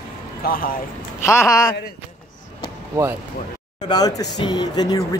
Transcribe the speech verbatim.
Hi. Hi. What? We're about to see the new